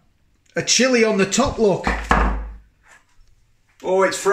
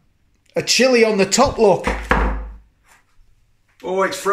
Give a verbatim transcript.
A chili on the top, look. Oh, it's fried.